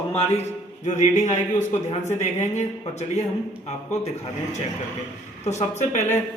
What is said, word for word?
हमारी जो रीडिंग आएगी उसको ध्यान से देखेंगे और चलिए हम आपको दिखा दें चेक करके। तो सबसे पहले